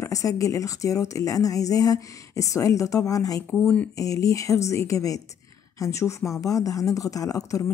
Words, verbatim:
اسجل الاختيارات اللي انا عايزاها. السؤال ده طبعا هيكون ليه حفظ اجابات. هنشوف مع بعض. هنضغط على اكتر من